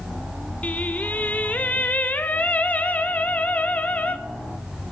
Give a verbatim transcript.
(no speech)